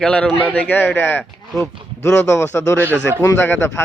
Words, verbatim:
খেলার অন্যদিকে এটা খুব দ্রুত অবস্থা দৌড়াইতেছে কোন জায়গাতে